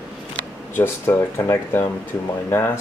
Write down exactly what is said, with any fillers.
just uh, connect them to my N A S.